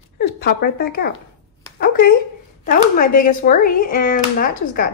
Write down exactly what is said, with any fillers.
Just pop right back out. Okay, that was my biggest worry, and that just got